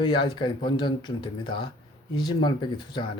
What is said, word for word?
거의 아직까지 본전쯤 됩니다. 이십만 원 밖에 투자 안 해요.